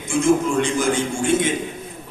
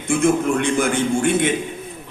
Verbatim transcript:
tujuh puluh lima ribu ringgit